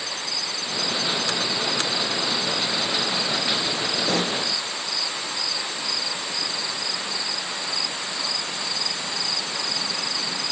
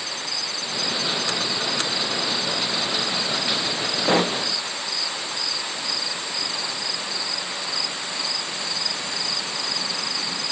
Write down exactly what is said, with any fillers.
(no speech)